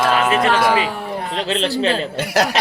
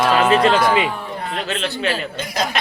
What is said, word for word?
लक्ष्मी तुझ्या घरी लक्ष्मी आली आता.